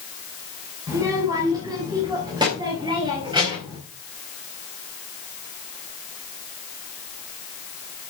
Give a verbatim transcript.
No one because he got don't lay eggs.